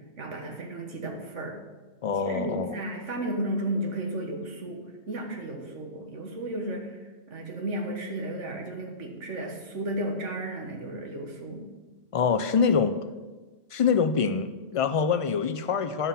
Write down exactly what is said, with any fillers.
然后把它分成几等份儿。哦其实你哦，在发面的过程中，你就可以做油酥。你想吃油酥不？油酥就是，呃，这个面会吃起来有点儿，就那个饼吃起来酥的掉渣儿啊，那就是油酥。哦，是那种是那种饼，然后外面有一圈儿一圈儿